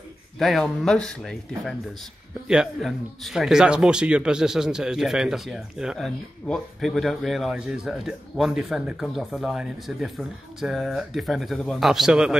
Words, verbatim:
They are mostly defenders. Yeah, and because that's most of your business, isn't it? As yeah, defender. It is, yeah. yeah. And what people don't realise is that a, one defender comes off the line and it's a different uh, defender to the one. Absolutely.